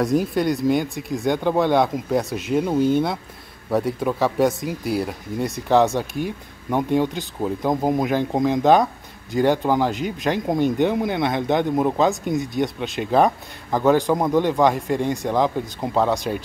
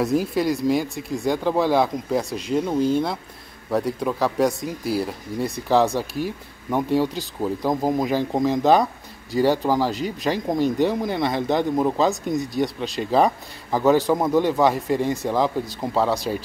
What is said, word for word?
Mas infelizmente, se quiser trabalhar com peça genuína, vai ter que trocar a peça inteira. E nesse caso aqui, não tem outra escolha. Então vamos já encomendar direto lá na Jeep. Já encomendamos, né? Na realidade demorou quase quinze dias para chegar. Agora é só mandou levar a referência lá para eles comparar certinho.